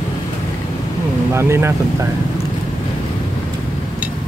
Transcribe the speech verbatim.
ร้านนี้น่าสนใจ